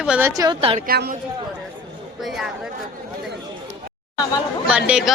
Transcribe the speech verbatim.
બધા ચો તડકામાં જ પડે કોઈ આગળ બર્થડે